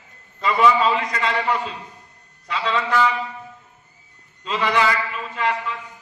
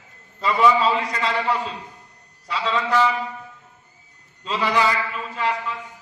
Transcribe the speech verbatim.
प्रभा माऊली शेठ आल्यापासून साधारणतः दोन हजार आठ नऊच्या आसपास